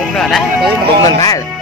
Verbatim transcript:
Cũng rồi đấy, một mình phải.